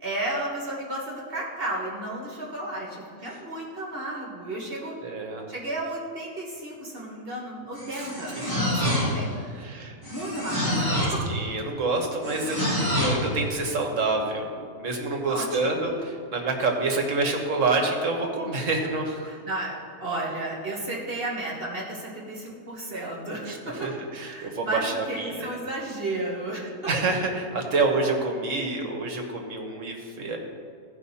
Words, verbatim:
É uma pessoa que gosta do cacau e não do chocolate, porque é muito amargo. Eu chego É. cheguei a oitenta e cinco, se eu não me engano, oitenta, oitenta. Muito amargo. Sim, eu não gosto, mas eu eu ainda tento ser saudável. Mesmo não Ótimo. gostando, na minha cabeça aquilo é chocolate, então eu vou comendo. Na olha, eu setei a meta, a meta é setenta e cinco por cento. Eu vou Mais do baixar a que isso é um minha. exagero. Até hoje eu comi, hoje eu comi um e foi